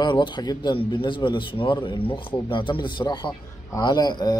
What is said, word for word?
واضحة جدا بالنسبة للسونار المخ، وبنعتمد الصراحة على